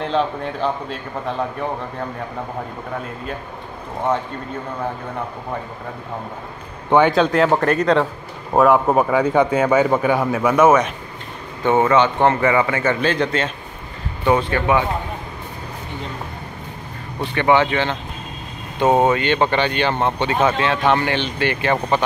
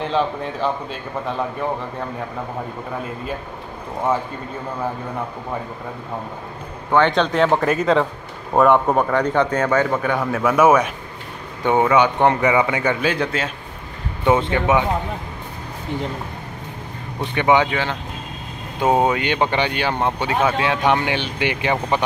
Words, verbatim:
आपने आपको देख के पता लग गया होगा कि हमने अपना पहाड़ी बकरा ले लिया। तो आज की वीडियो में मैं जो है ना आपको पहाड़ी बकरा दिखाऊंगा। तो आए चलते हैं बकरे की तरफ और आपको बकरा दिखाते हैं। बाहर बकरा हमने बंधा हुआ है, तो रात को हम घर अपने घर ले जाते हैं। तो उसके बाद उसके बाद जो है ना तो ये बकरा जी हम आपको दिखाते हैं। थंबनेल देख के आपको पता